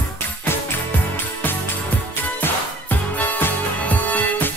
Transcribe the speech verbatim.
(no speech)